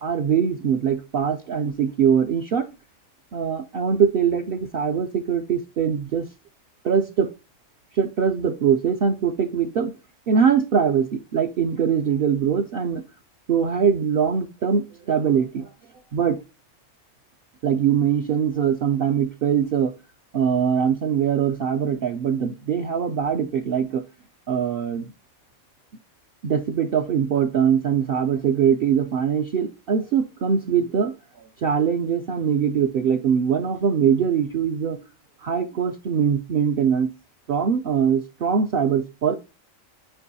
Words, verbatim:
are very smooth, like fast and secure. In short, uh, I want to tell that like cyber security strength just trust the should trust the process and protect with the enhanced privacy, like encourage digital growth and provide long-term stability. But like you mentioned, uh, sometimes it fails uh, uh, ransomware or cyber attack, but the, they have a bad effect, like uh, uh, despite of importance and cybersecurity, the financial also comes with the challenges and negative effect. Like um, one of the major issue is the high cost main- maintenance from uh, strong cyber